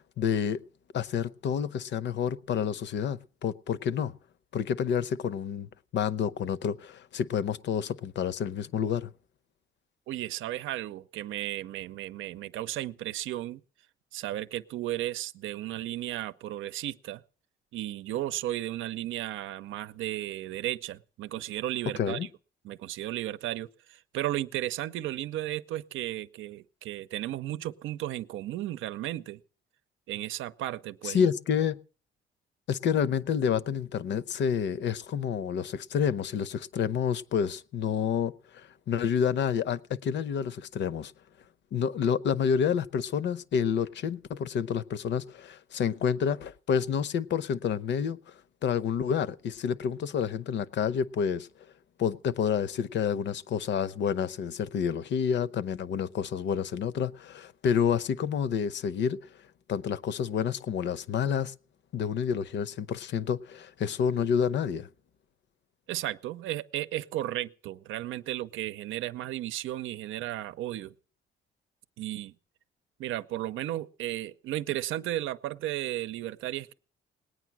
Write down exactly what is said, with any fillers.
de hacer todo lo que sea mejor para la sociedad. ¿Por, por qué no? ¿Por qué pelearse con un bando o con otro si podemos todos apuntar hacia el mismo lugar? Oye, ¿sabes algo que me, me, me, me, me causa impresión saber que tú eres de una línea progresista y yo soy de una línea más de derecha? Me considero Ok, libertario, me considero libertario, pero lo interesante y lo lindo de esto es que, que, que tenemos muchos puntos en común realmente en esa parte, sí, pues. es que es que realmente el debate en internet se es como los extremos y los extremos pues no no ayudan a nadie. ¿A, a quién ayuda a los extremos? No, lo- la mayoría de las personas, el ochenta por ciento de las personas se encuentra pues no cien por ciento en el medio, pero en algún lugar. Y si le preguntas a la gente en la calle, pues po- te podrá decir que hay algunas cosas buenas en cierta ideología, también algunas cosas buenas en otra, pero así como de seguir tanto las cosas buenas como las malas de una ideología al cien por ciento, eso no ayuda a nadie. Exacto, es, es- es correcto. Realmente lo que genera es más división y genera odio. Y mira, por lo menos eh, lo interesante de la parte libertaria es